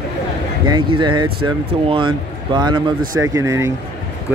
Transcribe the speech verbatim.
Yankees ahead seven to one, bottom of the second inning.